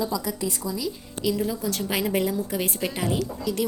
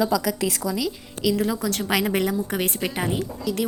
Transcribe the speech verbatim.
పక్కకు తీసుకొని ఇందులో కొంచెం పైన బెల్లం ముక్క వేసి పెట్టాలి. ఇది